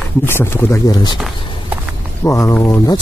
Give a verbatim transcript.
ミキさんのとこだけやないし。まあ、あの、ナチ